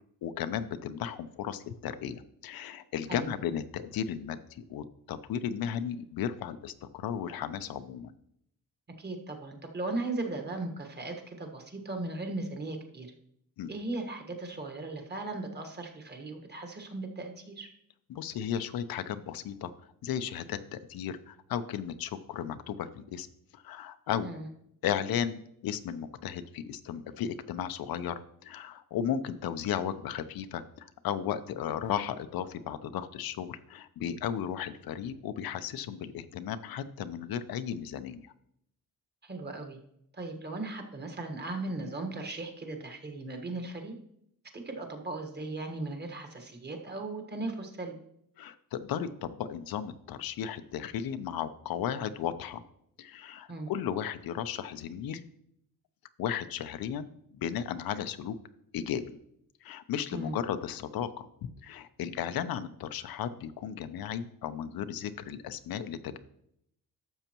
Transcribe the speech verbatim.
وكمان بتمنحهم فرص للترقية. الجمع حلو. بين التقدير المادي والتطوير المهني بيرفع الاستقرار والحماس عمومًا. أكيد طبعًا. طب لو أنا عايزة أبدأ بقى مكافآت كده بسيطة من غير ميزانية كبيرة، إمم. إيه هي الحاجات الصغيرة اللي فعلًا بتأثّر في الفريق وبتحسسهم بالتقدير؟ بُصّي، هي شوية حاجات بسيطة زي شهادات تقدير أو كلمة شكر مكتوبة في الاسم، أو إمم. إعلان اسم المجتهد في استم في اجتماع صغير، وممكن توزيع وجبة خفيفة أو وقت آآ راحة إضافي بعد ضغط الشغل، بيقوي روح الفريق وبيحسسهم بالاهتمام حتى من غير أي ميزانية. حلو أوي. طيب لو أنا حابة مثلًا أعمل نظام ترشيح كده داخلي ما بين الفريق، تفتكر أطبّقه إزاي يعني من غير حساسيات أو تنافس سلبي؟ تقدري تطبقي نظام الترشيح الداخلي مع قواعد واضحة، إمم. كل واحد يرشح زميل واحد شهريًا بناءً على سلوك إيجابي، مش إمم. لمجرد الصداقة. الإعلان عن الترشيحات بيكون جماعي أو من غير ذكر الأسماء لتجنب